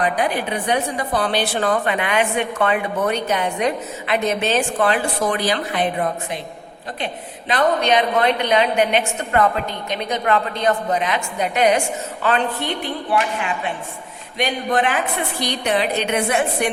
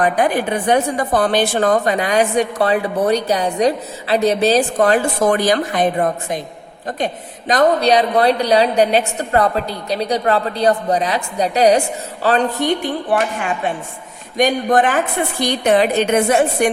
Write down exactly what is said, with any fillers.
water, it results in the formation of an acid called boric acid and a base called sodium hydroxide. Okay, now we are going to learn the next property, chemical property of borax, that is on heating what happens. When borax is heated, it results in